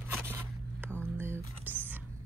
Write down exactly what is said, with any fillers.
Bone loops.